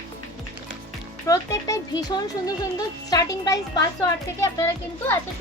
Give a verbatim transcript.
প্রত্যেকটাই ভীষণ সুন্দর সুন্দর, স্টার্টিং প্রাইস পাঁচশো আট থেকে আপনারা কিন্তু এত